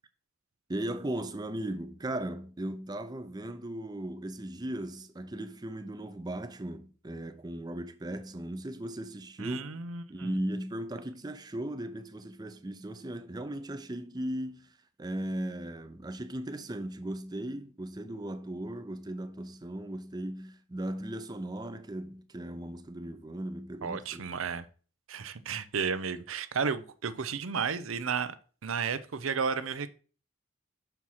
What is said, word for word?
E aí, Afonso, meu amigo, cara, eu tava vendo esses dias aquele filme do novo Batman, é, com o Robert Pattinson. Não sei se você assistiu e Hum, ia te perguntar o que que você achou, de repente, se você tivesse visto. Eu, assim, realmente achei que é, achei que é interessante. Gostei, gostei do ator, gostei da atuação, gostei da trilha sonora, que é, que é uma música do Nirvana, me pegou ótimo, bastante. é. E aí, amigo? Cara, eu, eu curti demais. E na, na época eu vi a galera meio